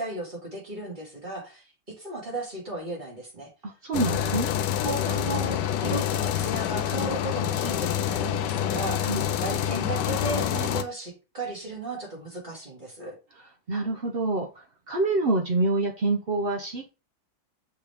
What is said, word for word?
対予測できるんですが、いつも正しいとは言えないんですね。あ、そうなんですね。こういう方法は色とか艶が変わることもヒントになるんですが、体験だけでそれをしっかり知るのはちょっと難しいんです。なるほど。亀の寿命や健康は飼